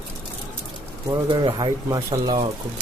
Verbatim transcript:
বড়দের হাইট মাশাআল্লাহ খুব